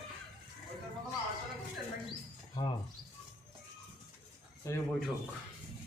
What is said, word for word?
হ্যাঁ এই বৈঠক